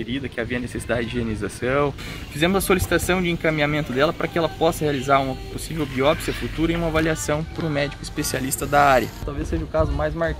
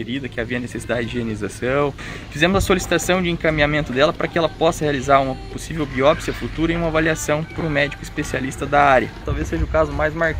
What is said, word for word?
que havia necessidade de higienização. Fizemos a solicitação de encaminhamento dela para que ela possa realizar uma possível biópsia futura e uma avaliação por um médico especialista da área. Talvez seja o caso mais marcante